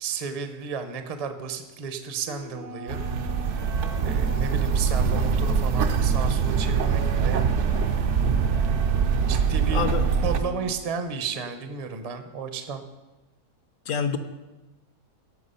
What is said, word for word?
seviyeli yani ne kadar basitleştirsen de olayı e, ne bileyim servo motoru falan sağa sola çevirmek bile ciddi bir Abi, kodlama isteyen bir iş yani bilmiyorum ben o açıdan. Yani